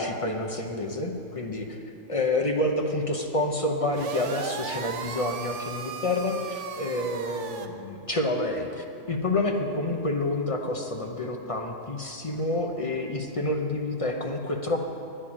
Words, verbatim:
in sei inglese, quindi eh, riguarda appunto sponsor vari che adesso ce n'è bisogno anche in Inghilterra, eh, ce l'ho lei. Il problema è che comunque Londra costa davvero tantissimo e il tenore di vita è comunque troppo